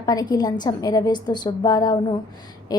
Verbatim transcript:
పనికి లంచం ఎరవేస్తూ సుబ్బారావును